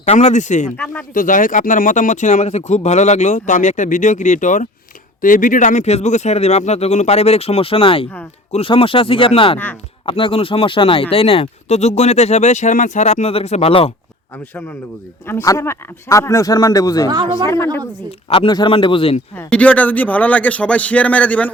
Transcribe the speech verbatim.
কামলা দিচ্ছেন। তো যাই হোক আপনার মতামত শুনে আমার কাছে খুব ভালো লাগলো। তো আমি একটা ভিডিও ক্রিয়েটর, তো এই ভিডিওটা আমি ফেসবুকে ছেড়ে দেবো। আপনার তো কোনো পারিবারিক সমস্যা নাই, কোনো সমস্যা আছে কি আপনার? আপনার কোনো সমস্যা নাই, তাই না? তো যোগ্য নেতা হিসাবে শেরমান স্যার আপনাদের কাছে ভালো। আমি শারমান্ডে বুঝি, আপনিও শারমান্ডে বুঝেন, আপনিও শারমান্ডে বুঝেন। ভিডিওটা যদি ভালো লাগে সবাই শেয়ার মেরে দিবেন।